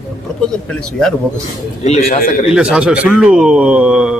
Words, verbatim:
proposal ಕಳಿಸಿ ಯಾರು bogus ಇಲ್ಲಿ ಶಾಸಕರು ಇಲ್ಲಿ ಶಾಸಕ ಸುಳ್ಳು